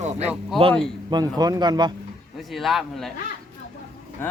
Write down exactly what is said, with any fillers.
เบิ่งเบิ่งคนก่อนบ่มื้อสิลาบหั่นแหละ